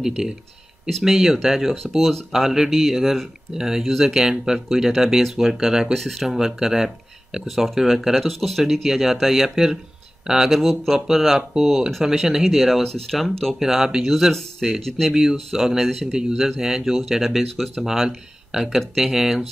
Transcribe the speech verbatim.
Detail. इसमें ये होता है जो सपोज़ ऑलरेडी अगर यूज़र के एंड पर कोई डेटाबेस वर्क कर रहा है, कोई सिस्टम वर्क कर रहा है या कोई सॉफ्टवेयर वर्क कर रहा है तो उसको स्टडी किया जाता है, या फिर अगर वो प्रॉपर आपको इन्फॉर्मेशन नहीं दे रहा वो सिस्टम तो फिर आप यूज़र्स से, जितने भी उस ऑर्गेनाइजेशन के यूज़र्स हैं जो उस डेटाबेस को इस्तेमाल करते हैं